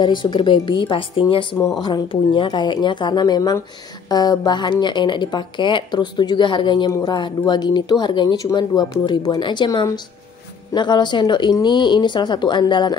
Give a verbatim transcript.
Dari Sugar Baby pastinya semua orang punya kayaknya, karena memang e, bahannya enak dipakai, terus tuh juga harganya murah. Dua gini tuh harganya cuma dua puluh ribuan aja, Mams. Nah, kalau sendok ini ini salah satu andalan